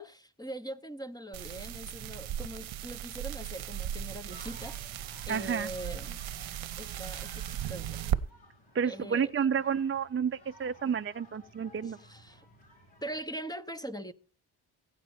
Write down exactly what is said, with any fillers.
O sea, ya pensándolo bien, eso no, como lo quisieron hacer como señora viejita, Ajá. eh, está, está chistoso. Pero se supone Eh, que un dragón no, no envejece de esa manera, entonces no entiendo. pero le querían dar personalidad.